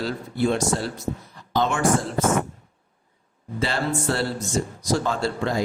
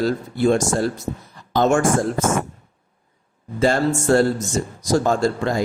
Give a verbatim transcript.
yourselves, ourselves, themselves. So father pride.